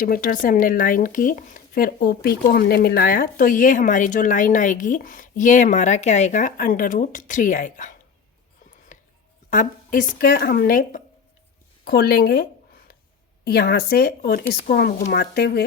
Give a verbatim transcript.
Centimetre से हमने line की, फिर ओपी को हमने मिलाया, तो ये हमारी जो लाइन आएगी ये हमारा क्या आएगा, अंडर रूट थ्री आएगा। अब इसका हमने खोलेंगे यहाँ से और इसको हम घुमाते हुए